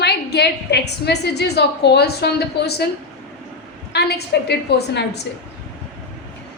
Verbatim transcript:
might get text messages or calls from the person, unexpected person I would say.